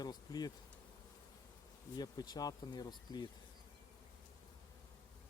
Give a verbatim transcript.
Розплід, є печатаний розплід.